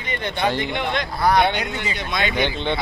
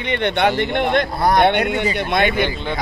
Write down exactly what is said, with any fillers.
दाल देख ले उधर। हाँ, माइंड देख ले।